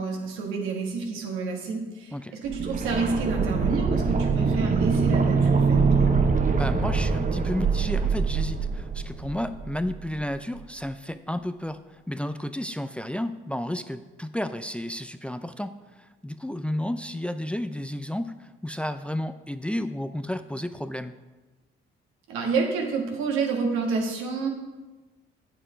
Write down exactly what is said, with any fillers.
sauver des récifs qui sont menacés. OK. Est-ce que tu trouves ça risqué d'intervenir ou est-ce que tu préfères laisser la nature faire, toi? Bah, moi, je suis un petit peu mitigé. En fait, j'hésite. Parce que pour moi, manipuler la nature, ça me fait un peu peur. Mais d'un autre côté, si on fait rien, bah, on risque de tout perdre et c'est c'est super important. Du coup, je me demande s'il y a déjà eu des exemples où ça a vraiment aidé ou au contraire posé problème. Alors, il y a eu quelques projets de replantation